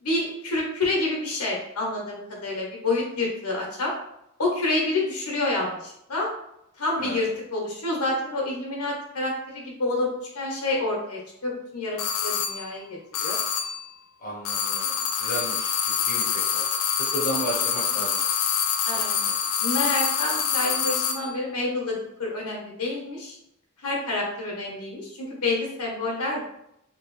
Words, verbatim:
Bir kürek küre gibi bir şey anladığım kadarıyla, bir boyut yırtığı açan. O küreyi biri düşürüyor yanlışlıkla. Tam bir Evet. yırtık oluşuyor. Zaten o Illuminati karakteri gibi olan üçgen şey ortaya çıkıyor. Bütün yaratıkları dünyaya getiriyor. Anladım. Güzelmiş. İlgiymiş tekrar. Sıfırdan başlamak lazım Evet. aslında. Meğersem hikâyenin başından beri Mabel'la Cooper önemli değilmiş. Her karakter önemliymiş. Çünkü belli semboller